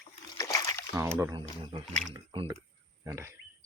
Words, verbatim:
ആ ഉണ്ട് ഉണ്ട് ഉണ്ട് ഉണ്ട് ഉണ്ട് ഉണ്ട് വേണ്ടേ